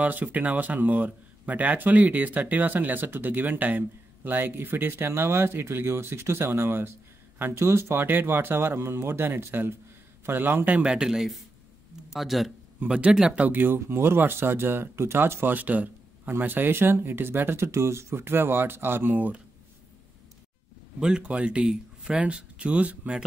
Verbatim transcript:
hours, fifteen hours and more, but actually it is thirty hours and lesser to the given time. Like if it is ten hours, it will give six to seven hours. And choose forty-eight watts hour more than itself for a long time battery life. Charger. Budget laptop give more watts charger to charge faster, and my suggestion, it is better to choose fifty-five watts or more. Build quality. Friends, choose metal